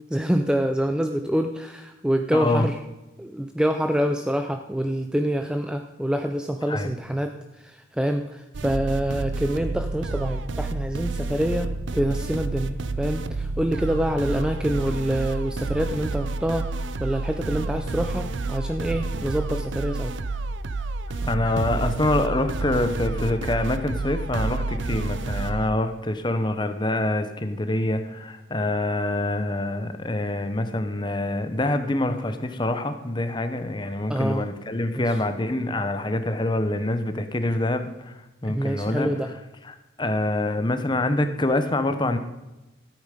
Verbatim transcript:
زي ما انت زي ما الناس بتقول. والجو اه. حر، الجو حر قوي الصراحة، والدنيا خانقة، والواحد لسه مخلص ايوه. امتحانات، فاهم؟ فكمية ضغط مش طبيعية، فاحنا عايزين سفرية تنسينا الدنيا، فاهم؟ قول لي كده بقى على الأماكن وال... والسفريات اللي انت رحتها، ولا الحتت اللي انت عايز تروحها، عشان ايه نظبط سفرية سوا. انا اصلا رحت في, في كاماكن صيف، انا رحت كتير مثلا. يعني انا رحت شرم، الغردقه، اسكندريه، آه آه مثلا آه، دهب دي ما رحتهاش، نفسي اروحها. دي حاجه يعني ممكن نبقى اه نتكلم فيها ماشي. بعدين على الحاجات الحلوه اللي الناس بتحكي لي في دهب، ممكن ماشي حلو نقولها. ده. آه مثلا عندك بقى، اسمع برضو عن